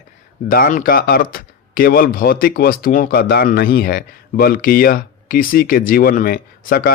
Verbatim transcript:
दान का अर्थ केवल भौतिक वस्तुओं का दान नहीं है, बल्कि यह किसी के जीवन में सकारात्मक